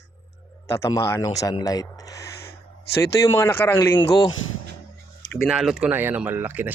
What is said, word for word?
tatamaan ng sunlight. So ito yung mga nakarang linggo. Binalot ko na, yan, malalaki na